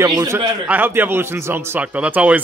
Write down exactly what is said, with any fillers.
The evolution, I hope the evolutions don't suck though. That's always